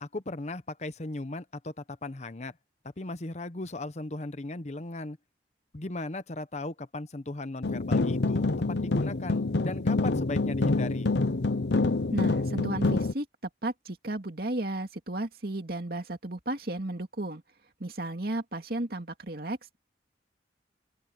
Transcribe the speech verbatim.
Aku pernah pakai senyuman atau tatapan hangat, tapi masih ragu soal sentuhan ringan di lengan. Gimana cara tahu kapan sentuhan nonverbal itu tepat digunakan dan kapan sebaiknya dihindari? Nah, sentuhan fisik tepat jika budaya, situasi, dan bahasa tubuh pasien mendukung. Misalnya, pasien tampak rileks